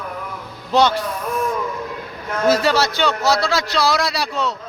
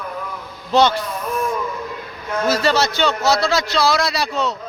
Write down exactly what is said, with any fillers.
Box, বুঝতে পারছো কতটা চওড়া দেখো।